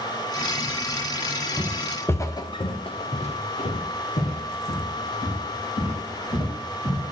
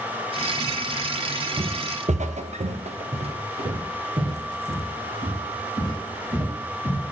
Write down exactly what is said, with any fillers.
(no speech)